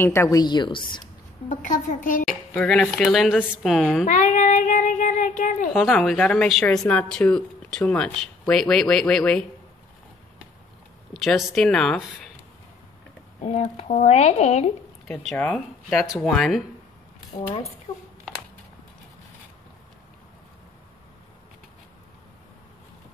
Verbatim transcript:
paint that we use. We're gonna fill in the spoon. I got it, I got it, I got it, I got it. Hold on, we gotta make sure it's not too too much. Wait, wait, wait, wait, wait. Just enough. Now pour it in. Good job. That's one. One scoop.